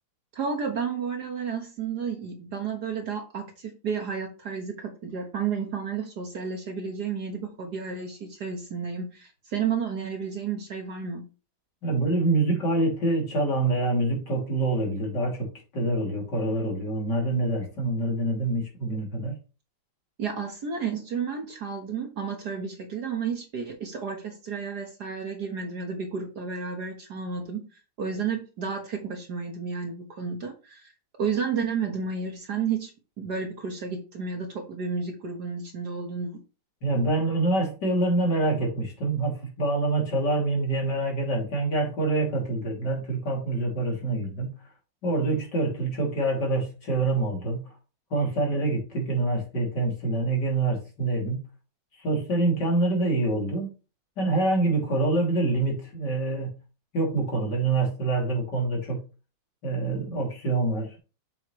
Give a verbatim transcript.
Tolga, ben bu aralar aslında y- bana böyle daha aktif bir hayat tarzı katacak. Ben de insanlarla sosyalleşebileceğim yeni bir hobi arayışı içerisindeyim. Senin bana önerebileceğin bir şey var mı? Ya böyle bir müzik aleti çalan veya müzik topluluğu olabilir. Daha çok kitleler oluyor, korolar oluyor. Onlarda ne dersin? Onları denedin mi hiç bugüne kadar? Ya aslında enstrüman çaldım amatör bir şekilde ama hiçbir işte orkestraya vesaire girmedim ya da bir grupla beraber çalmadım. O yüzden hep daha tek başımaydım yani bu konuda. O yüzden denemedim, hayır. Sen hiç böyle bir kursa gittin mi ya da toplu bir müzik grubunun içinde oldun mu? Ya ben üniversite yıllarında merak etmiştim. Hafif bağlama çalar mıyım diye merak ederken gel koroya katıl dediler. Türk Halk Müziği Korosu'na girdim. Orada üç dört yıl çok iyi arkadaşlık çevrem oldu. Konserlere gittik. Üniversiteyi temsilen Ege Üniversitesi'ndeydim. Sosyal imkanları da iyi oldu. Yani herhangi bir koro olabilir. Limit e, yok bu konuda. Üniversitelerde bu konuda çok e, opsiyon var.